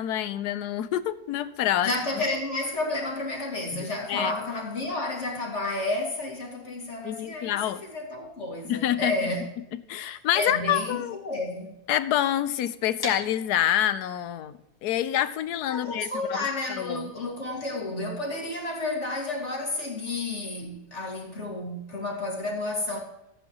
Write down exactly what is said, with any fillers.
ainda no, no Já tô próximo. querendo mais problema pra minha cabeça. Eu já É, falava que eu não via a hora de acabar essa e já tô pensando assim: "Ah, e iniciar se eu outro. fizer tal coisa?". É, Mas é bem isso mesmo. é, é bom se especializar no. E aí, afunilando mesmo, igual Aprofundar, você né, no falou. no no conteúdo. Eu poderia, na verdade, agora seguir ali para para uma pós-graduação